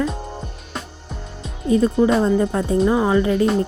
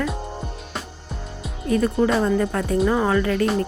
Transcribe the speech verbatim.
இது கூட வந்து பார்த்திங்கன்னா ஆல்ரெடி